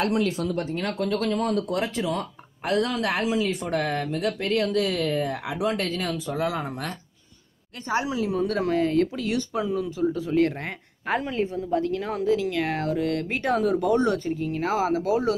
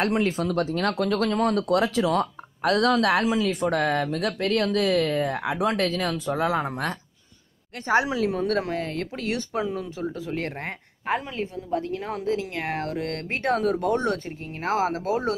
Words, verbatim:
Almond leaf வந்து பார்த்தீங்கன்னா கொஞ்சம் கொஞ்சமாக வந்து குறைச்சிரும். அதுதான் வந்து ஆல்மண்ட் லீஃபோட மிகப்பெரிய வந்து அட்வான்டேஜ்னே வந்து சொல்லலாம். நம்ம ஆல்மண்ட் லீஃப் வந்து நம்ம எப்படி யூஸ் பண்ணணும்னு சொல்லிட்டு சொல்லிடுறேன். ஆல்மண்ட் லீஃப் வந்து பார்த்தீங்கன்னா வந்து நீங்கள் ஒரு பீட்டா வந்து ஒரு பவுலில் வச்சுருக்கீங்கன்னா அந்த பவுலில்